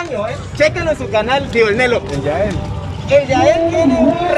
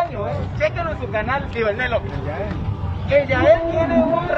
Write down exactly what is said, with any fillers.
Chequen en su canal, digo, el Nelo. El Yael. El Yael tiene un